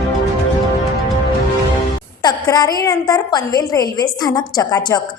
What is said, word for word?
तक्रारीनंतर पनवेल रेल्वे स्थानक चकाचक.